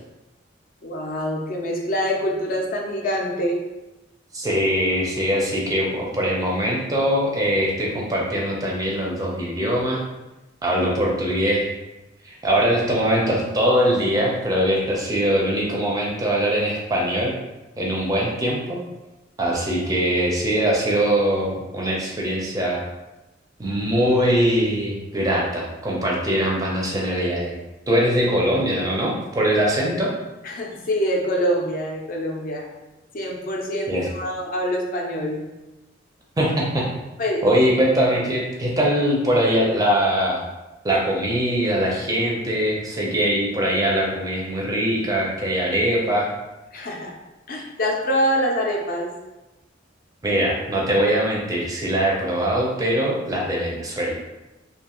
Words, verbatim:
Wow, qué mezcla de culturas tan gigante. Sí, sí, así que pues, por el momento eh, estoy compartiendo también los dos idiomas. Hablo portugués ahora en estos momentos todo el día, creo que este ha sido el único momento de hablar en español en un buen tiempo. Así que sí, ha sido una experiencia muy grata compartir ambas nacionalidades. Tú eres de Colombia, ¿no? ¿No? ¿Por el acento? Sí, de Colombia, de Colombia. Cien por ciento Yes. hablo español. Pues, Oye, cuéntame, ¿qué, qué tal por allá la, la comida, la gente? Sé que hay por allá la comida es muy rica, que hay arepa. ¿te has probado las arepas? Mira, no te voy a mentir, sí las he probado, pero las de Venezuela.